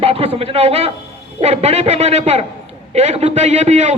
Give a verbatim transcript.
बात को समझना होगा। और बड़े पैमाने पर एक मुद्दा यह भी है